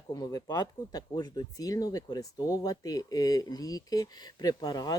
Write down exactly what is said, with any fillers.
В такому випадку також доцільно використовувати ліки, препарати.